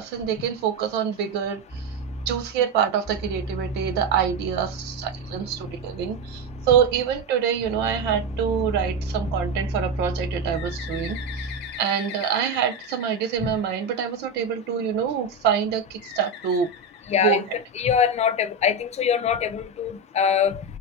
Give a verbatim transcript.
and they can focus on bigger, juicier part of the creativity, the ideas, style, and storytelling. So even today, you know, I had to write some content for a project that I was doing, and uh, I had some ideas in my mind, but I was not able to, you know, find a kickstart to Yeah, go you ahead. can, you are not ab- I think so you're not able to uh,